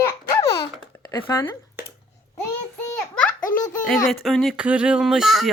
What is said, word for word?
Değil mi? Efendim? Bak önü değil. Evet, önü kırılmış ya.